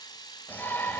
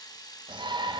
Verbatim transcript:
(no speech)